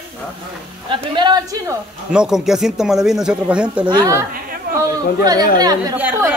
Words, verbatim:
¿La primera va al chino? No, ¿con qué asiento le vino ese otro paciente? Le digo. Ah, con, con diarrea, diarrea, pero pura.